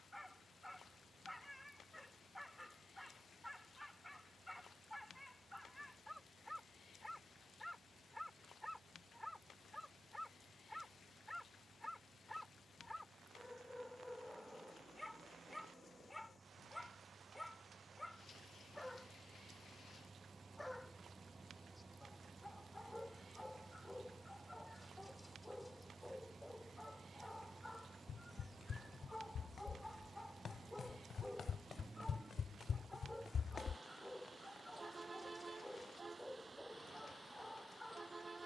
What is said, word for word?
(no speech)